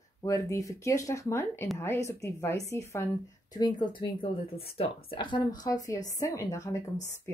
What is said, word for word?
oor die verkeersligman en hy is op die wysie van Twinkle Twinkle Little Star. So ek gaan hom gou vir jou sing en dan gaan ek hom speel.